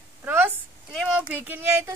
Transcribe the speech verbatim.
Terus ini mau bikinnya itu